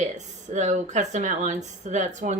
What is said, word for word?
this, so custom outlines. So that's one